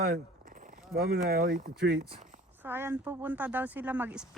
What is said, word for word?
Mom and I will eat the treats. So ayan, pupunta daw sila mag-spin.